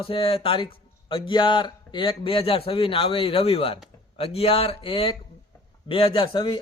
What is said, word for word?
છે તારીખ અગિયાર એક બે હજાર છવ્વીસ ને આવે રવિવાર અગિયાર એક બે હજાર છવ્વીસ